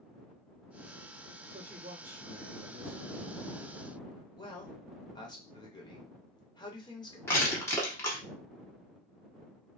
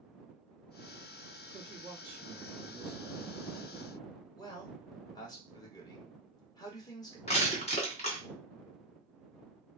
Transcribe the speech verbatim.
Dodgy what, my dear Alice? Well, asked the goody, how do things go?